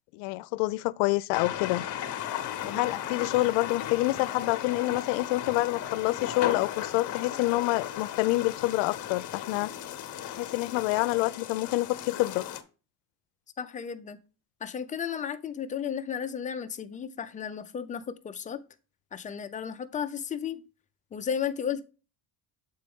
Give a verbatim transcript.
يعني آخد وظيفة كويسة أو كده، وهل أبتدي شغل برضه محتاجين نسأل حد على طول، لإن مثلًا أنتِ ممكن بعد ما تخلّصي شغل أو كورسات تحسي إن هُم مهتمين بالخبرة أكتر، فإحنا نحس إن إحنا ضيّعنا الوقت اللي كان ممكن ناخد فيه خبرة. صح جدًا. عشان كده أنا معاكِ، أنتِ بتقولي إن إحنا لازم نعمل سي في، فإحنا المفروض ناخد كورسات عشان نقدر نحطها في السي في، وزي ما أنتِ قُلتِ